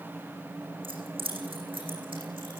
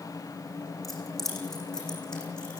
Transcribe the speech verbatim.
(no speech)